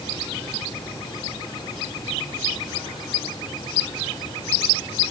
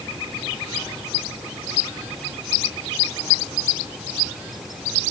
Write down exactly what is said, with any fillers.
(no speech)